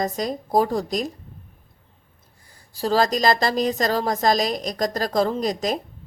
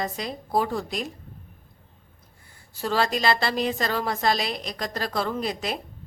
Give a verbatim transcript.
असे कोट होतील। सुरुवातीला आता मी हे सर्व मसाले एकत्र करून घेते।